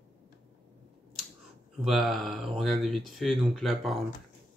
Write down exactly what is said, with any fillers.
On va regarder vite fait. Donc là, par exemple,